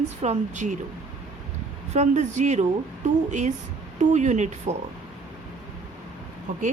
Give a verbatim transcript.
from zero. From the zero, two is two unit four. Okay.